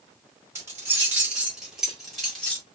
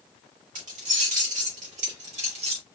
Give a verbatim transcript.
(no speech)